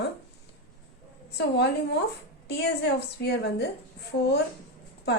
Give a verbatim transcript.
So volume of T S A of sphere வந்து four pi